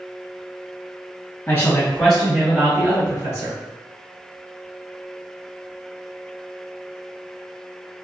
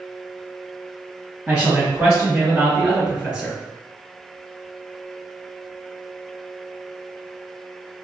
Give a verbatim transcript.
I shall then question him about the other professor.